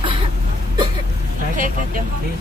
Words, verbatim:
Thế cái